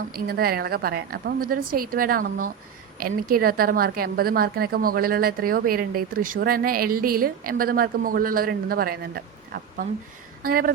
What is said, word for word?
ഇങ്ങനത്തെ കാര്യങ്ങളൊക്കെ പറയാൻ. അപ്പം ഇതൊരു സ്റ്റേറ്റ് വൈഡ് ആണെന്നോ, എനിക്ക് എഴുപത്താറ് മാർക്ക് എൺപത് മാർക്കിനൊക്കെ മുകളിലുള്ള എത്രയോ പേരുണ്ട്. ഈ തൃശ്ശൂർ തന്നെ എൽ ഡിയിൽ എൺപത് മാർക്ക് മുകളിലുള്ളവരുണ്ടെന്ന് പറയുന്നുണ്ട്. അപ്പം അങ്ങനെ